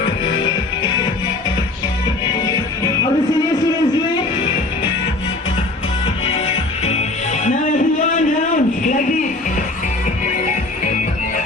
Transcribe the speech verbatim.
Habis ini sudah sweet. Now everyone, now, like this.